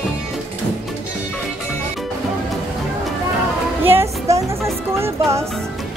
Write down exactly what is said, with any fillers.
Yes, doon na sa school bus.